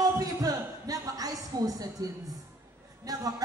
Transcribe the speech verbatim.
People, never high school settings. Never